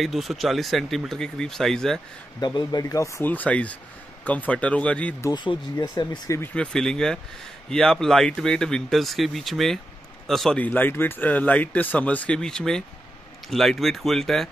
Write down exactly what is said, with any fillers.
दो सौ चालीस सेंटीमीटर के करीब साइज है, डबल बेड का फुल साइज कंफर्टर होगा जी। दो सौ जीएसएम इसके बीच में फिलिंग है। ये आप लाइट वेट विंटर्स के बीच में, sorry light weight light summers के बीच में लाइट वेट क्विल्ट है।